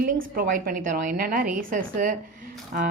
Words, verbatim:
Fillings provide பண்ணி தரோம். என்னென்னா ரேசஸ்ஸு,